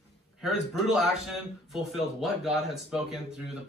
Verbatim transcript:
Herod's brutal action fulfilled what God had spoken through the